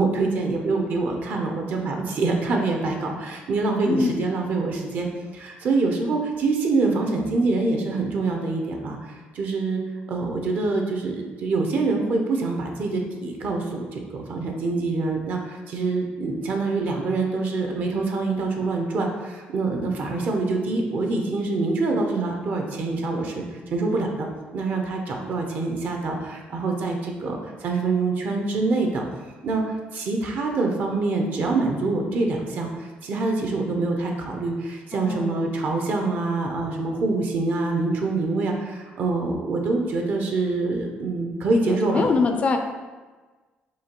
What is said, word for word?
我推荐也不用给我看了，我就买不起，看了也白搞，你浪费你时间，浪费我时间。所以有时候其实信任房产经纪人也是很重要的一点了。就是呃，我觉得就是就有些人会不想把自己的底告诉这个房产经纪人，那其实嗯，相当于两个人都是没头苍蝇到处乱转，那那反而效率就低。我已经是明确的告诉他多少钱以上我是承受不了的，那让他找多少钱以下的，然后在这个三十分钟圈之内的。那其他的方面只要满足我这两项，其他的其实我都没有太考虑，像什么朝向啊、呃什么户型啊、明厨明卫啊。呃，我都觉得是嗯可以接受，没有那么在